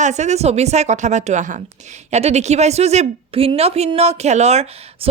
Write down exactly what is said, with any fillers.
আছে যে ছবি চাই কথা পাতো আহা। ইয়াতে দেখি পাইছোঁ যে ভিন্ন ভিন্ন খেলৰ